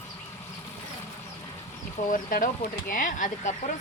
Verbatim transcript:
இப்போ ஒரு தடவை போட்டிருக்கேன். அதுக்கப்புறம்